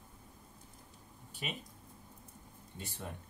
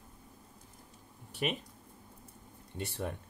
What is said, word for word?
Okay, this one.